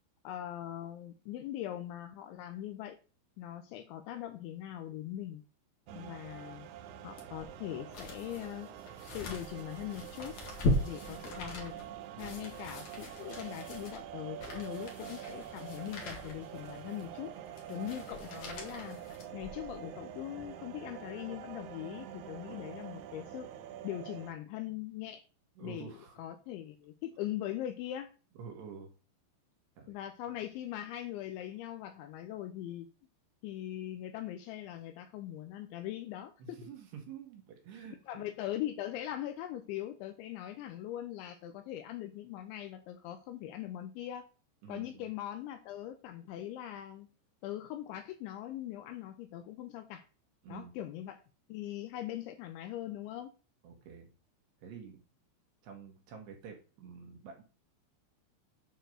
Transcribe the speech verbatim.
Ờ, những điều mà họ làm như vậy nó sẽ có tác động thế nào đến mình và họ có thể sẽ, ơ, tự điều chỉnh bản thân một chút để có sự hòa hợp. Và ngay cả phụ nữ con gái phụ nữ bọn tớ cũng nhiều lúc cũng sẽ cảm thấy mình cần phải điều chỉnh bản thân một chút. Giống như cậu nói là ngày trước bọn tớ cậu cứ không thích ăn cà ri nhưng vẫn đồng ý, thì tớ nghĩ đấy là một cái sự điều chỉnh bản thân nhẹ Ừ, để có thể thích ứng với người kia. ừ, ừ. Và sau này khi mà hai người lấy nhau và thoải mái rồi thì thì người ta mới share là người ta không muốn ăn cà ri đó. Và với tớ thì tớ sẽ làm hơi khác một xíu, tớ sẽ nói thẳng luôn là tớ có thể ăn được những món này và tớ có không thể ăn được món kia. Có những cái Ừm, món mà tớ cảm thấy là tớ không quá thích nó nhưng nếu ăn nó thì tớ cũng không sao cả. Đó, ừm, kiểu như vậy. Thì hai bên sẽ thoải mái hơn đúng không? OK. Thế thì trong trong cái tệp, ừm, bạn